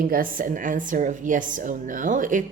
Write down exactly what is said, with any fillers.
us an answer of yes or no. It